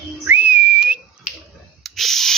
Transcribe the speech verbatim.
(no speech)